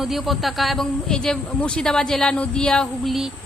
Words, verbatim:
নদী উপত্যকা এবং এই যে মুর্শিদাবাদ জেলা, নদিয়া, হুগলি